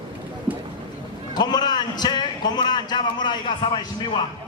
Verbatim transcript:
Komoranche, Komoranche, Abamura Igasa Baheshimiwa.